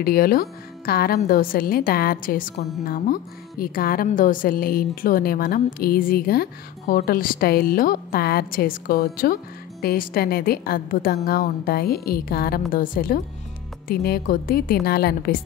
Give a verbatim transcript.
వీడియోలో కారం దోసల్ని తయారు చేసుకుంటున్నాము। ఈ కారం దోసల్ని ఇంట్లోనే మనం ఈజీగా హోటల్ స్టైల్లో తయారు చేసుకోవచ్చు। టేస్ట్ అనేది అద్భుతంగా ఉంటాయి। ఈ కారం దోసలు తినే కొద్దీ తినాలనిపిస్తుంది।